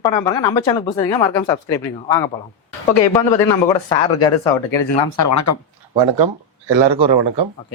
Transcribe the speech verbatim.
பண்ணாம பாருங்க. நம்ம சேனலுக்கு புதுசுங்க மறக்காம சப்ஸ்கிரைப் பண்ணிக்கோங்க. வாங்க போகலாம். ஓகே, இப்போ வந்து பார்த்தீங்கன்னா நம்ம கூட சார் இருக்காரு. சார் அவர்கிட்ட கேட்டுச்சுங்களா? சார் வணக்கம். வணக்கம், எல்லாருக்கும் ஒரு வணக்கம். ஓகே,